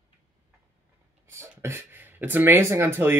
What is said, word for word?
It's amazing until you